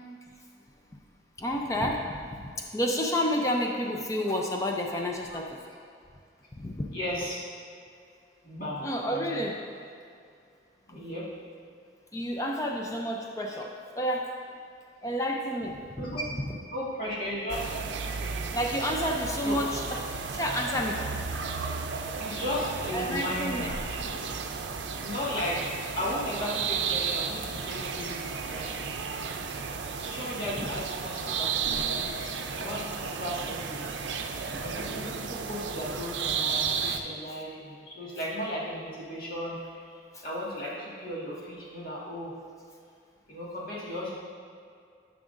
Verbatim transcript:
Okay. The social media make people feel worse about their financial status. Yes. Bam. Oh, oh really? Yep. You answered with so much pressure. Oh yeah. Enlighten me. No pressure, it's just like you answered with so much. Try answer me. It's just enlighten me. Not like I want to have to take pressure. Social media is just so it's like more like a motivation. I want to like keep you on your feet, you know that oh, you know, compared to yours